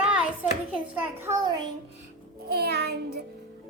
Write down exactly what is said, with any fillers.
eyes so we can start coloring, and